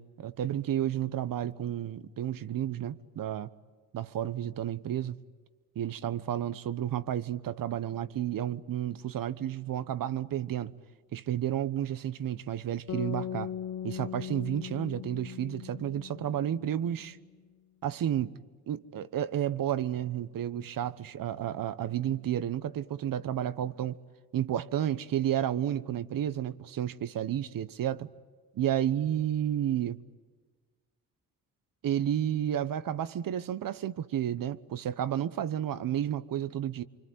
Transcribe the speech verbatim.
Eu até brinquei hoje no trabalho com. Tem uns gringos, né? Da, da Fórum visitando a empresa. E eles estavam falando sobre um rapazinho que está trabalhando lá, que é um, um funcionário que eles vão acabar não perdendo. Eles perderam alguns recentemente, mais velhos queriam embarcar. Esse rapaz tem vinte anos, já tem dois filhos, etcétera. Mas ele só trabalhou em empregos, assim, é, é boring, né? Empregos chatos a, a, a vida inteira. Ele nunca teve oportunidade de trabalhar com algo tão importante, que ele era único na empresa, né? Por ser um especialista e etcétera. E aí ele vai acabar se interessando para sempre, porque, né, você acaba não fazendo a mesma coisa todo dia.